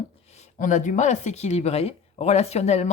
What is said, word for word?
on a du mal à s'équilibrer relationnellement.